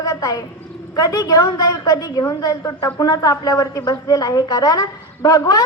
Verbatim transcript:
आहे. कधी घेऊन जाईल कधी घेऊन जाईल तो टपूनच आपल्यावरती बसलेला आहे. कारण भगवान